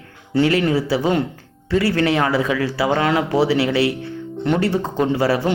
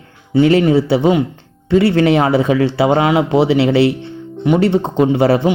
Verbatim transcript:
நிலைநிறுத்தவும், பிரிவினையாளர்கள் தவறான போதனைகளை முடிவுக்கு கொண்டு வரவும்